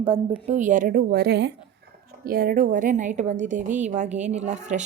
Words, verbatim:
ಬಂದ್ಬಿಟ್ಟು ಎರಡೂವರೆ ಎರಡೂವರೆ ನೈಟ್ ಬಂದಿದ್ದೀವಿ. ಇವಾಗ ಏನಿಲ್ಲ, ಫ್ರೆಶ್